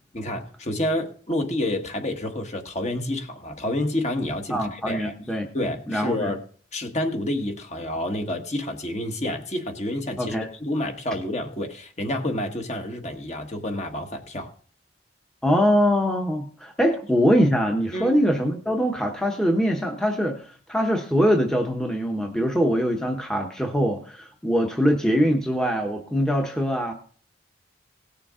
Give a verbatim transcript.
你看，首先落地台北之后是桃园机场嘛，桃园机场你要进啊，台北，桃园，对，对，然后呢是是单独的一条那个机场捷运线，机场捷运线其实单？OK，独买票有点贵，人家会卖，就像日本一样，就会卖往返票。哦，哎，我问一下，你说那嗯，个什么交通卡，它是面向，它是它是所有的交通都能用吗？比如说我有一张卡之后，我除了捷运之外，我公交车啊。